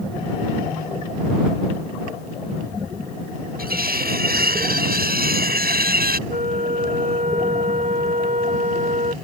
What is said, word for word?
(no speech)